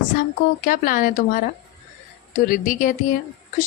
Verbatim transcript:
शाम को क्या प्लान है तुम्हारा? तो रिद्धि कहती है, कुछ